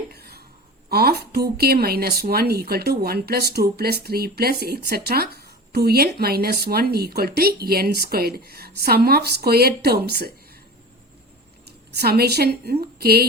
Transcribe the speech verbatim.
of two k minus one equal to one plus two plus three plus et cetera two n minus one equal to n squared. Sum of square terms. Summation k